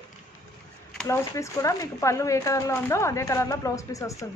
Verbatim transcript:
Blouse piece కూడా మీకు పళ్ళు ఏ కలర్లో ఉందో అదే కలర్లో బ్లౌజ్ పీస్ వస్తుంది.